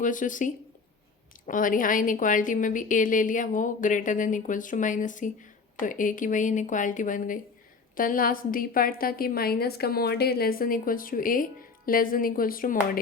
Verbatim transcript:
Equals to सी, और यहाँ inequality में भी ए ले लिया, वो greater than equals to minus सी, तो ए की वही इनइक्वालिटी बन गई। तो लास्ट डी पार्ट था कि माइनस का mod A less than equals to A less than equals to mod A.